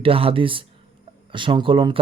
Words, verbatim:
এটা হাদিস সংকলন